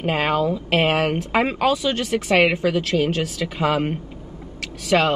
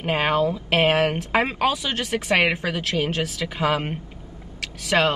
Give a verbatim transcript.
now, and I'm also just excited for the changes to come. So